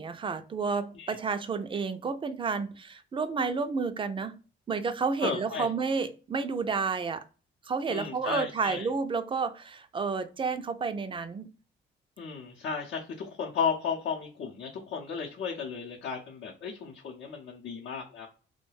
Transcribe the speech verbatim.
เงี้ยค่ะ ตัวอืม ประชาชนเองก็เป็นการร่วมไม้ร่วมมือกันนะ เหมือนกับเขาเเออ ห็นแล้วใชเ่ ขาไม่ ไม่ดูดายอะ เขาเห็นแล้วอืม ใชเขาก็ เออ ถ่า่ ๆ ยรูป แล้วก็ เอ่อ แจ้งเขาไปในนั้น อืม ใช่ ๆ คือทุกคน พอ พอ พอมีกลุ่มเนี้ย ทุกคนก็เลยช่วยกันเลย เลยกลายเป็นแบบ เฮ้ย ชุมชนเนี้ยมัน มันดีมากนะ